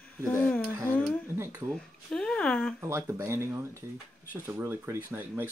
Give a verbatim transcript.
Look at that mm-hmm. pattern. Isn't that cool? Yeah. I like the banding on it too. It's just a really pretty snake. It makes